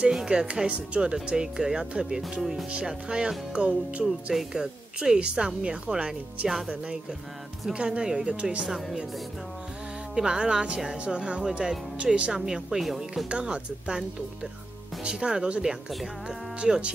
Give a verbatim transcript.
这一个开始做的这个要特别注意一下，它要勾住这个最上面，后来你加的那个，你看那有一个最上面的，有没有？你把它拉起来的时候，它会在最上面会有一个刚好只单独的，其他的都是两个两个，只有前